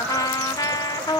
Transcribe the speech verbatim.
(no speech)